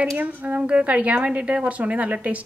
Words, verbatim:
നമുക്ക് കഴിക്കാൻ വേണ്ടിയിട്ട് കുറച്ചുകൂടി നല്ല ടേസ്റ്റ്